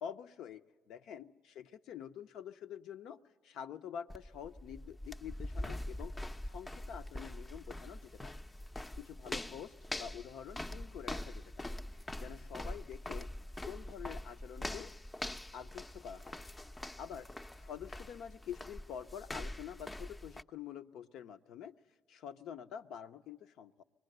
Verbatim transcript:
অবশ্যই। দেখেন, সেক্ষেত্রে নতুন সদস্যদের জন্য স্বাগত বার্তা, সহজ নির্দ দিক নির্দেশনা এবং সংক্ষিপ্ত আচরণের নিয়ম বোঝানো যেতে পারে। কিছু ভালো পোস্ট বা উদাহরণ পিন করে রাখা যেতে পারে, যেন সবাই দেখে কোন ধরনের আচরণকে আগ্রস্ত করা হয়। আবার সদস্যদের মাঝে কিছুদিন পর পর আলোচনা বা ছোট প্রশিক্ষণমূলক পোস্টের মাধ্যমে সচেতনতা বাড়ানো কিন্তু সম্ভব।